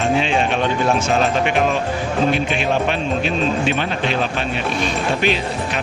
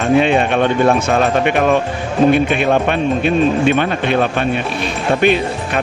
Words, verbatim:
Hanya ya kalau dibilang salah, tapi kalau mungkin kehilapan, mungkin di mana kehilapannya. Tapi